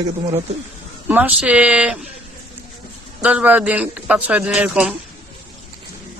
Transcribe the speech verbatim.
তোমার হাতে? মাসে দশ বারো দিন, পাঁচ ছয় দিন এরকম।